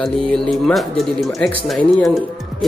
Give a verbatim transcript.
kali lima jadi lima X. Nah ini yang